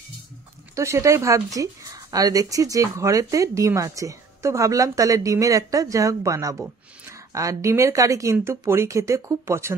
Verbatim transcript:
তো সেটাই ভাবছি। আর দেখছি যে ঘরেতে ডিম আছে, তো ভাবলাম তাহলে ডিমের একটা যা হোক বানাবো। আর ডিমের কারি কিন্তু পরি খেতে খুব পছন্দ।